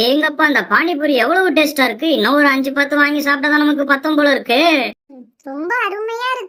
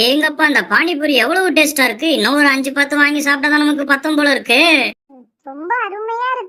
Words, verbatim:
எங்கப்பா அந்த பானிபூரி எவ்வளவு டேஸ்டா இருக்கு. இன்னும் ஒரு அஞ்சு பத்து வாங்கி சாப்பிட்டா நமக்கு பத்தம் போல இருக்கு. ரொம்ப அருமையா இருக்கு.